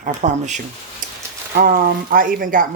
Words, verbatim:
I promise you. Um, I even got